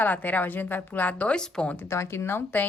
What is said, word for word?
lateral, a gente vai pular dois pontos. Então, aqui não tem